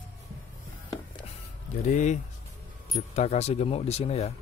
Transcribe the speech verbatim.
Jadi kita kasih gemuk di sini ya.